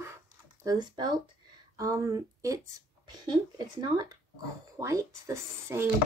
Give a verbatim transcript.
this belt. Um, it's pink. It's not quite the same